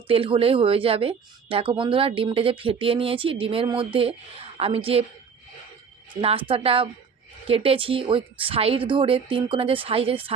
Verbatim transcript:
তেল হলেই হয়ে যাবে। দেখো বন্ধুরা, ডিমটা যে ফেটিয়ে নিয়েছি, ডিমের মধ্যে আমি যে নাস্তাটা কেটেছি ওই সাইড ধরে তিন কোণা যে সাইজের